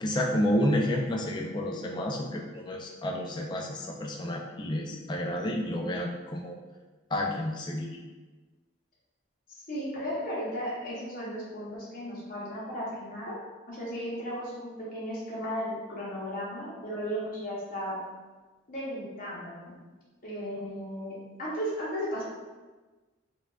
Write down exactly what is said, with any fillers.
que sea como un ejemplo a seguir por los demás o que por lo menos a los demás esta persona les agrade y lo vean como alguien a seguir. Sí, creo que ahorita esos son los puntos que nos faltan para afinar. O sea, si bien tenemos un pequeño esquema del cronograma, deberíamos ya estar delimitando, ¿no? Eh, antes, antes de pasar